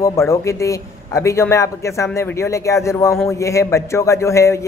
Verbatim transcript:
वो बड़ों की थी। अभी जो मैं आपके सामने वीडियो लेके हाजिर हुआ हूँ ये है बच्चों का जो है